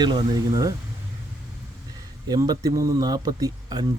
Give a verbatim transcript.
വന്നിരിക്കുന്നത് എൺപത്തി മൂന്ന് നാൽപ്പത്തി അഞ്ച്